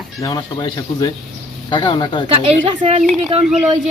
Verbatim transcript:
যেমন সবাই এসে খুঁজে কাকা না এই গাছের নিবে কারণ হলো ওই যে